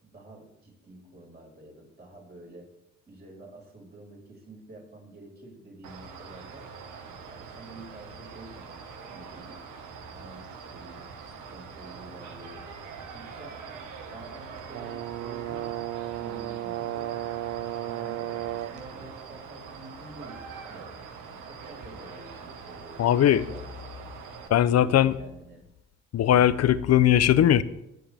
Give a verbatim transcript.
daha ciddi konularda ya da daha böyle üzerine asıldığım ve kesinlikle yapmam gerekir dediğim noktalarda eee, sana bir tavsiyede bulunmak istiyorum. Hani bu finans, eee, kontrolü ilerliyor. Çünkü sen bazen mesela sürekli eee, eee, sınavları çıkartmak mümkün değil. Hani çok fazla zorluyorsun eee, Abi, ben zaten yani bu hayal kırıklığını yaşadım ya.